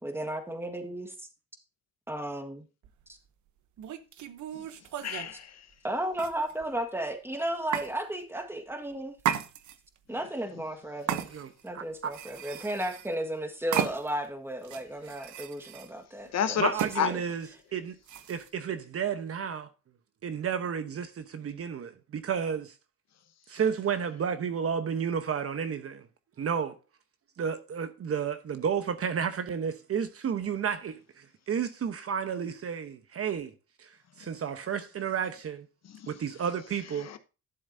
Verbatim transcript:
within our communities. Um, Brique qui bouge, troisième. I don't know how I feel about that. You know, like, I think, I think, I mean, nothing is going forever. Nothing is going forever. Pan-Africanism is still alive and well. Like, I'm not delusional about that. That's but what my argument I, is. It, if if it's dead now, it never existed to begin with. Because since when have black people all been unified on anything? No. The uh, the the goal for Pan-Africanists is to unite, is to finally say, hey, since our first interaction with these other people,